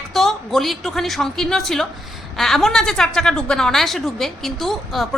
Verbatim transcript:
তো গলি একটুখানি সংকীর্ণ ছিল, এমন না যে চার চাকা ঢুকবে না, অনায়াসে ঢুকবে, কিন্তু